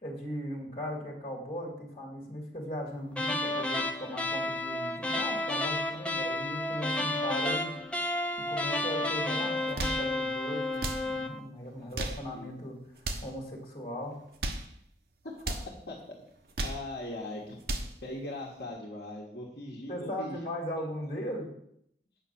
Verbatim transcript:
é de um cara que é cowboy, tem família, ele fica viajando muito para poder tomar conta de ginástica, né? E aí ele começa um cara e começa a ter uma relacionamento homossexual. Ai, ai, que é engraçado demais. Vou fingir. Você sabe mais algum dele?